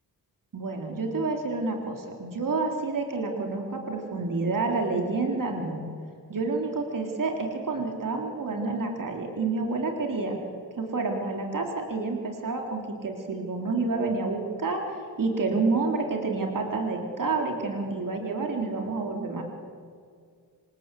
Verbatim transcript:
Bueno, yo te voy a decir una cosa, yo así de que la conozco a profundidad, la leyenda, no. Yo lo único que sé es que cuando estábamos jugando en la calle y mi abuela quería que fuéramos a la casa, ella empezaba con que, que el Silbón nos iba a venir a buscar y que era un hombre que tenía patas de cabra y que nos iba a llevar y nos íbamos a volver más.